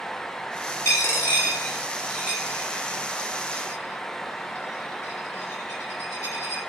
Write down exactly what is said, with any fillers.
(no speech)